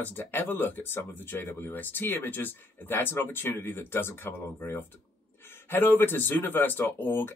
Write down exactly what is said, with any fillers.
to ever look at some of the J W S T images, and that's an opportunity that doesn't come along very often. Head over to Zooniverse dot org